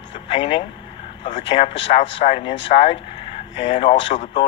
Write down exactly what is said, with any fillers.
The painting of the campus outside and inside, and also the building.